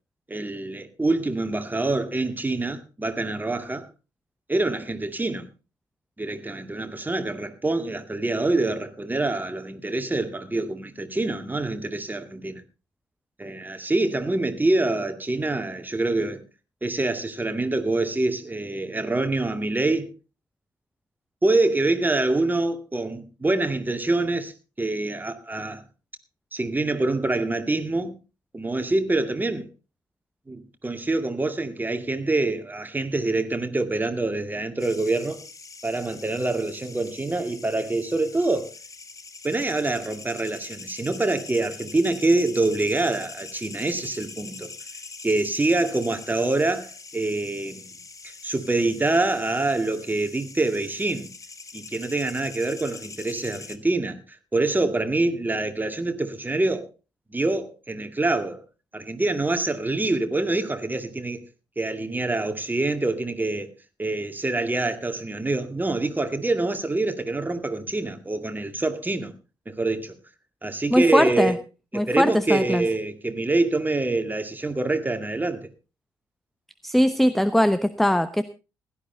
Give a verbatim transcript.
el último embajador en China, Vaca Narvaja, era un agente chino, directamente, una persona que responde, hasta el día de hoy debe responder a los intereses del Partido Comunista Chino, no a los intereses de Argentina. Eh, sí, está muy metida China, yo creo que ese asesoramiento que vos decís eh, erróneo a Milei, puede que venga de alguno con buenas intenciones, que a, a, se incline por un pragmatismo, como vos decís, pero también coincido con vos en que hay gente, agentes directamente operando desde adentro del gobierno para mantener la relación con China y para que, sobre todo, pues nadie habla de romper relaciones, sino para que Argentina quede doblegada a China. Ese es el punto. Que siga como hasta ahora eh, supeditada a lo que dicte Beijing y que no tenga nada que ver con los intereses de Argentina. Por eso, para mí, la declaración de este funcionario dio en el clavo. Argentina no va a ser libre, porque él no dijo Argentina se tiene que alinear a Occidente o tiene que eh, ser aliada de Estados Unidos. No, no, dijo Argentina no va a ser libre hasta que no rompa con China, o con el swap chino, mejor dicho. Así muy que fuerte, muy fuerte esa declaración. Que Milei tome la decisión correcta en adelante. Sí, sí, tal cual, es que está, que